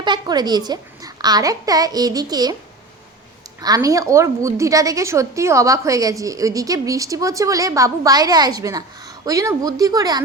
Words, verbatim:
Pack করে দিয়েছে। আর একটা এদিকে আমি ওর বুদ্ধিটা দেখে সত্যিই অবাক হয়ে গেছি। ওইদিকে বৃষ্টি পড়ছে বলে বাবু বাইরে আসবে না, ওই জন্য বুদ্ধি করে আমি